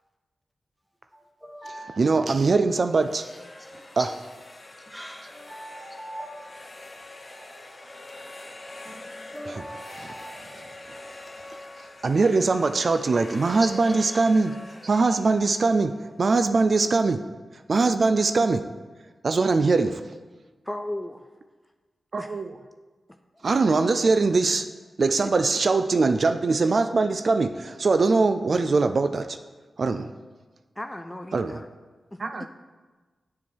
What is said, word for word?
You know, I'm hearing somebody. Ah. I'm hearing somebody shouting like, my husband is coming. My husband is coming. My husband is coming. My husband is coming. That's what I'm hearing. I don't know. I'm just hearing this, like somebody's shouting and jumping. Say, my husband is coming. So I don't know what is all about that. I don't know. I don't know. I don't know.